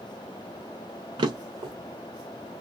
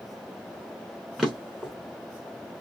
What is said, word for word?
(no speech)